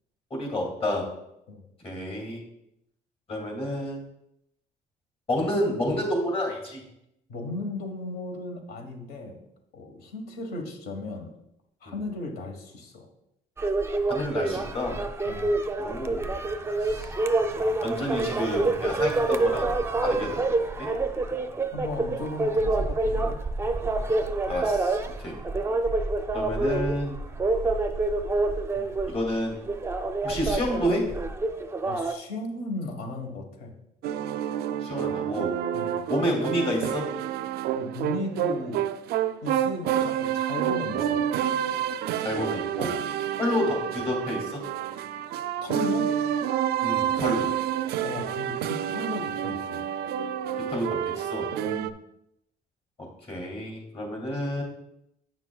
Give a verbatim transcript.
꼬리가 없다. 오케이. 그러면은 먹는 먹는 동물은 아니지. 먹는 동물은 아닌데 어, 힌트를 주자면 음. 하늘을 날 수 있어. 하늘을 날 수 있다. 오. 완전히 지금 내가 생각했던 거랑 다르게 느껴지는데. 한번 좀 알았어. 오케이. 그러면은 이거는 혹시 수영도 해? 아, 수영은 안 하는 것 같아. 수영을 안 하고 몸에 무늬가 있어? 무늬도 있으면 잘 보면 있어. 잘 보면 있고 털로 덮 뒤덮여 있어? 털로? 응, 털로. 털로 덮여 있어. 오케이. 그러면은